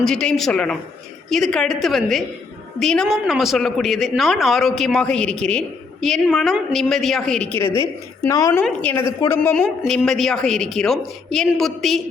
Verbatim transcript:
அஞ்சு டைம் சொல்லணும். இதுக்கு அடுத்து வந்து தினமும் நம்ம சொல்லக்கூடியது, நான் ஆரோக்கியமாக இருக்கிறேன், என் மனம் நிம்மதியாக இருக்கிறது, நானும் எனது குடும்பமும் நிம்மதியாக இருக்கிறோம், என் புத்தி